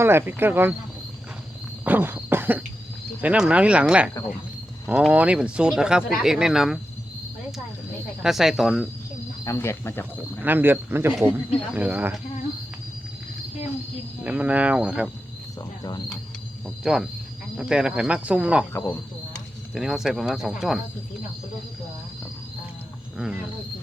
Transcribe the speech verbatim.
นั่นแหละปิดก่อนใส่น้ำน้ำที่หลังแหละครับผมอ๋อนี่เป็นสูตรนะครับคุณเอกแนะนำถ้าใส่ตอนน้ำเดือดมันจะขมน้ำเดือดมันจะขมเนื้อน้ำมะนาวนะครับสองจอนสองจอนตั้งแต่เราไผ่มักซุ่มเนาะครับผมทีนี้เขาใส่ประมาณสองจอนอืม